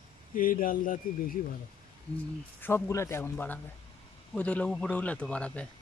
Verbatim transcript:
এই ডালটাতে বেশি ভালো। সবগুলাতে এখন বাড়াবে, ওই তো উপরে উঠলে তো বাড়াবে।